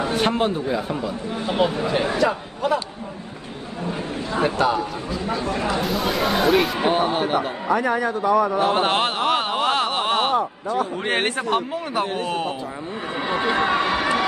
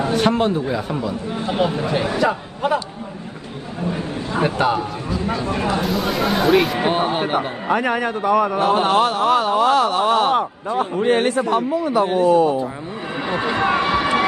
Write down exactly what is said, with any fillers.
삼 번 누구야? 삼 번. 삼 번 부채. 자, 받아. 됐다. 우리 어, 나, 나, 나. 아니야, 아니야, 너 나와, 너 나와, 나와, 나와, 나와, 나와. 나와. 우리 앨리스 밥 먹는다고.